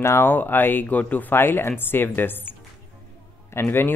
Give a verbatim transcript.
Now I go to file and save this. And when you